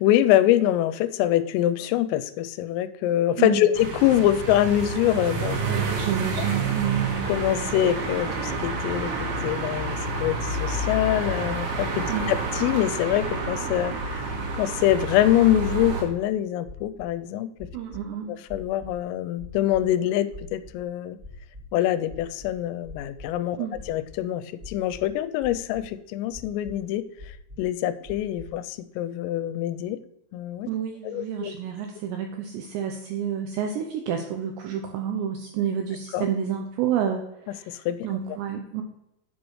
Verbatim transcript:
Oui, bah, oui, non, mais en fait, ça va être une option parce que c'est vrai que en fait, je Mmh. découvre au fur et à mesure, heu, bon, J'imagine. commencer avec, heu, tout ce qui était le côté, bah, sécurité sociale, heu, après petit à Mmh. petit, mais c'est vrai que quand ça quand c'est vraiment nouveau, comme là, les impôts, par exemple, Mmh mh effectivement, il va mh. falloir, hem, demander de l'aide peut-être, heu, voilà, à des personnes, heu, bah, carrément pas Mmh. directement, effectivement. Je regarderai ça, effectivement, c'est une bonne idée de les appeler et voir s'ils peuvent, heu, m'aider. Heu, ouais, Oui, oui, oui, en général, c'est vrai que c'est c'est assez, heu, c'est assez efficace pour le coup, je crois, hein, aussi au niveau du système d'accord. des impôts, heu, Ah, ça serait bien, donc quoi. ouais. Mmh.